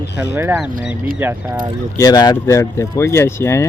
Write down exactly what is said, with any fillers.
વિશાલ વળ્યા ને બીજા સા કેરા અડધે અડધે પહોંચ્યા છીએ અહીંયા.